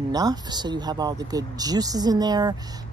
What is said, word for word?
enough so you have all the good juices in there.